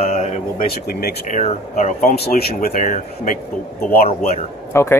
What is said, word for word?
Uh, it will basically mix air or foam solution with air, make the, the water wetter. Okay.